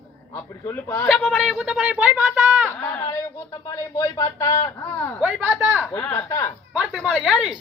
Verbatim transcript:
அப்படி சொல்லுப்பா. செப்பமலையும் குத்தமலையும் போய் பார்த்தா, செப்பமலையும் குத்தமலையும் போய் பார்த்தா, போய் பார்த்தா, போய் பார்த்தா, மரத்துக்கு மேல ஏறி